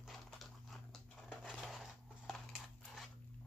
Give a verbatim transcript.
(no speech)